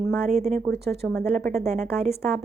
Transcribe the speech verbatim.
പിന്മാറിയതിനെക്കുറിച്ചോ ചുമതലപ്പെട്ട ധനകാര്യ സ്ഥാപനം